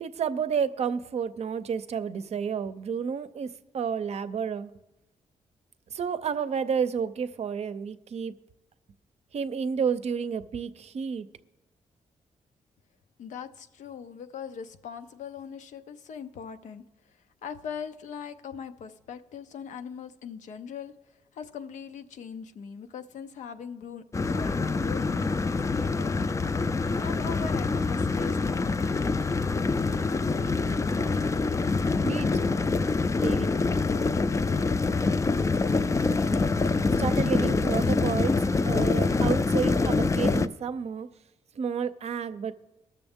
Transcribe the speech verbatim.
It's about their comfort, not just our desire. Bruno is a laborer, so our weather is okay for him. We keep him indoors during a peak heat. That's true because responsible ownership is so important. I felt like uh, my perspectives on animals in general has completely changed me because since having Bruno, sorry, Bruno instead, I'm aware of the mistakes they make and I try to avoid them. Me too. Living started living protocols uh, outside our gate in summer. Small act, but